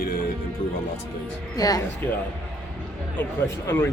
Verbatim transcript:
to improve on lots of things. Yeah. Can I ask you a, a question?